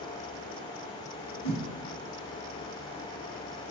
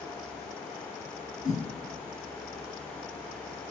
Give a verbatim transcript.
(no speech)